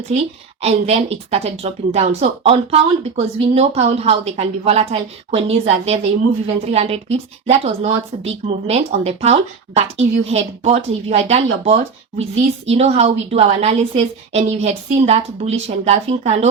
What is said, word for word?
and then it started dropping down. So on pound, because we know pound how they can be volatile when news are there, they move even three hundred pips. That was not a big movement on the pound. But if you had bought, if you had done your bought with this, you know how we do our analysis, and you had seen that bullish engulfing candle